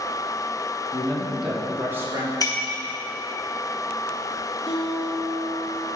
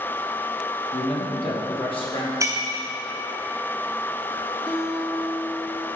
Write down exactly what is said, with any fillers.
You limit the depth of our strength.